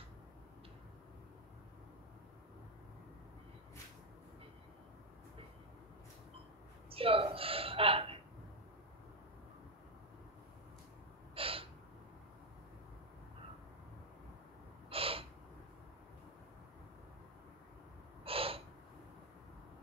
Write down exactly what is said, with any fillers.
Sure. Uh,